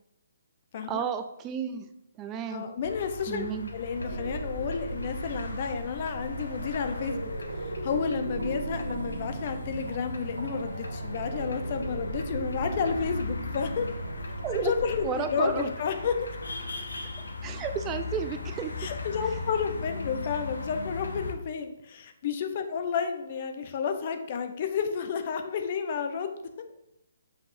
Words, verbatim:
فاهمة؟ آه أوكي، تمام، آه، منها السوشيال فاهماكِ. ميديا لإنه خلّينا نقول الناس اللي عندها يعني أنا عندي مدير على الفيسبوك، هو لمّا بيزهق لمّا بيبعت لي على التليجرام ويلاقيني ما رديتش، بيبعت لي على الواتساب ما رديتش، يقوم باعت لي على الفيسبوك ف مش عارفة أهرب وراكِ من ورا. الراجل مش هاسيبِك. مش عارفة أهرب منه فعلًا، مش عارفة أروح منه فين، بيشوف أنا أونلاين يعني خلاص هاتك هاتكسف والّا هاعمل إيه ما هارُد.